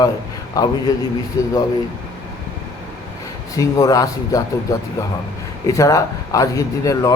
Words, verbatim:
হয়, আপনি যদি বিশেষভাবে সিংহ রাশি জাতক জাতিকা হন। এছাড়া আজকের দিনে